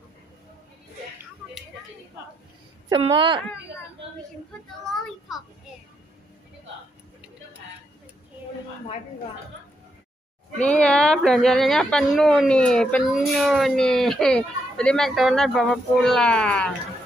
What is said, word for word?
什么？ I don't know. We can put the lollipop in. นี่ya, belanjanya penuh nih, penuh nih. Jadi McDonald bawa pulang.